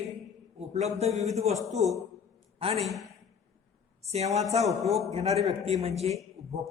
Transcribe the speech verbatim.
उपलब्ध विविध वस्तू आणि सेवांचा उपयोग घेणारी व्यक्ती म्हणजे उपभोक्ता।